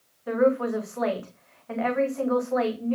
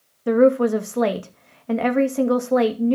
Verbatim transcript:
The roof was of slate, and every single slate knew